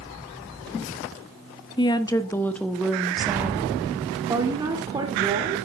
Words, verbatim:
He entered the little room, saying, "Are you not quite well?"